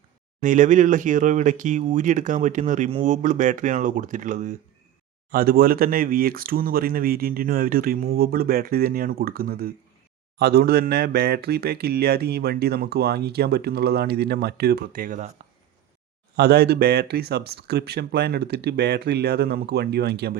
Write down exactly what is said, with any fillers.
നിലവിലുള്ള ഹീറോ വിടയ്ക്ക് ഊരിയെടുക്കാൻ പറ്റുന്ന റിമൂവബിൾ ബാറ്ററിയാണല്ലോ കൊടുത്തിട്ടുള്ളത്. അതുപോലെ തന്നെ വി എക്സ് ടു എന്ന് പറയുന്ന വേരിയൻറ്റിനും അവർ റിമൂവബിൾ ബാറ്ററി തന്നെയാണ് കൊടുക്കുന്നത്. അതുകൊണ്ട് തന്നെ ബാറ്ററി പാക്ക് ഇല്ലാതെ ഈ വണ്ടി നമുക്ക് വാങ്ങിക്കാൻ പറ്റും എന്നുള്ളതാണ് ഇതിൻ്റെ മറ്റൊരു പ്രത്യേകത. അതായത് ബാറ്ററി സബ്സ്ക്രിപ്ഷൻ പ്ലാൻ എടുത്തിട്ട് ബാറ്ററി ഇല്ലാതെ നമുക്ക് വണ്ടി വാങ്ങിക്കാൻ പറ്റും.